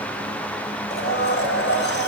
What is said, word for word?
(no speech)